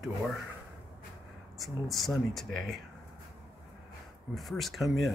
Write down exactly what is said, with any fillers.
door. It's a little sunny today. When we first come in,